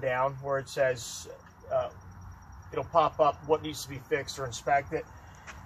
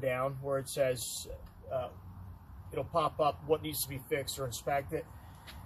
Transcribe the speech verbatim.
down where it says uh, it'll pop up what needs to be fixed or inspected.